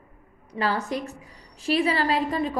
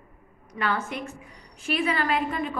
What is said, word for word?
Now six. She is an American record